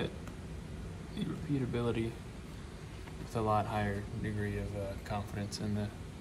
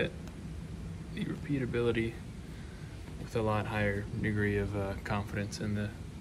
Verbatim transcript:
the repeatability with a lot higher degree of uh, confidence in the